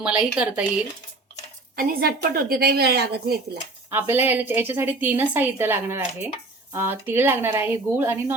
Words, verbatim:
मलाही करता येईल आणि झटपट होते, काही वेळ लागत नाही तिला. आपल्याला याच्यासाठी तीनच साहित्य लागणार आहे. तीळ लागणार आहे, गूळ आणि